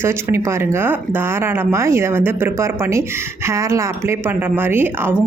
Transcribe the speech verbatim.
Search பண்ணி பாருங்கள். தாராளமாக இதை வந்து ப்ரிப்பேர் பண்ணி ஹேரில் அப்ளை பண்ணுற மாதிரி அவங்க